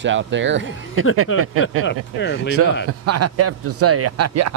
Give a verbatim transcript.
out there. Apparently so, not. I have to say, I,